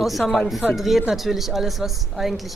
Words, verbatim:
Außer man verdreht natürlich alles, was eigentlich